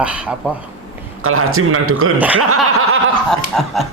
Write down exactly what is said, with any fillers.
ah apa kalau haji menang dukun